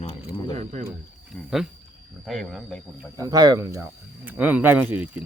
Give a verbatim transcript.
หน่อยเดี๋ยวมันก็ไผ่มันไผ่มันใบปุ่นใบมันไผ่มันยาวเออมันไผ่มันสิกิน